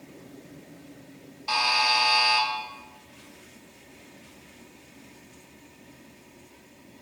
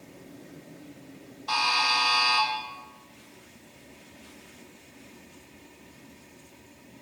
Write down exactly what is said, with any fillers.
(no speech)